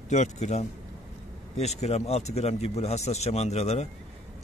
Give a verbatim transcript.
dört gram, beş gram, altı gram gibi böyle hassas şamandıralara